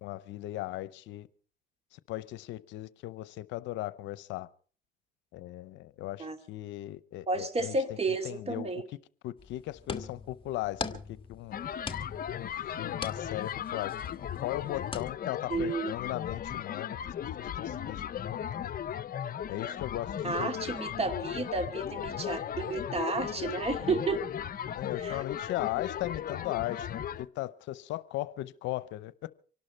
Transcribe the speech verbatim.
com a vida e a arte, você pode ter certeza que eu vou sempre adorar conversar. É, eu acho Ah, que é, pode é, ter a gente tem que certeza entender o, o também. que, que- por que, que as coisas são populares, por que, que um, um filme, uma série é popular, qual é o botão que ela tá apertando na mente humana que as pessoas estão se identificando. É isso que eu gosto de A ver. arte imita a vida, a vida imita, imita a arte, né? É, ultimamente a arte tá imitando a arte, né? Porque tá tá só cópia de cópia, né?